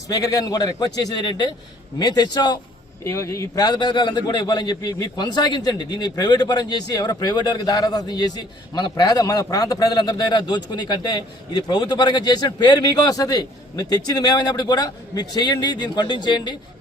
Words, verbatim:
Speaker గారిని కూడా request చేసేది ఏంటంటే మేము తెచ్చాం ఈ పేద పేదలందరికీ కూడా ఇవ్వాలని చెప్పి మీరు కొనసాగించండి. దీన్ని ప్రైవేటు పరం చేసి ఎవరో ప్రైవేట్ వారికి దారాదత్తం చేసి మన పేద మన ప్రాంత ప్రజలందరి దగ్గర దోచుకుని కంటే ఇది ప్రభుత్వ పరంగా చేసిన పేరు మీకు వస్తుంది. మీరు తెచ్చింది మేమైనప్పుడు కూడా మీరు చేయండి, దీన్ని కంటిన్యూ చేయండి.